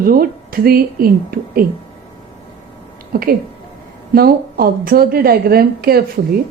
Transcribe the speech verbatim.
root three into a. Okay. Now observe the diagram carefully.